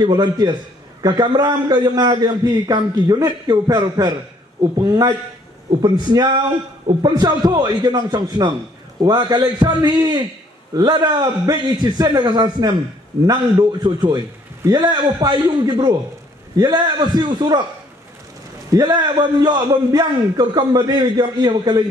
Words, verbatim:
volunteers kakamram ka yang nga yang pi kam ki unit ki uper uper upengat upen senyau upen salto ikenong chong snong wa collection hi lada big ichi sen ka sasnem nang do chochoy yele bo payung ki bro yele bo si usurak yele bo yo bo biang ko kam bade yang iya